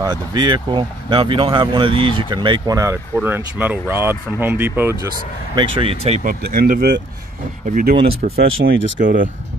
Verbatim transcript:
uh, the vehicle. Now, if you don't have one of these, you can make one out of quarter inch metal rod from Home Depot. Just make sure you tape up the end of it. If you're doing this professionally, just go to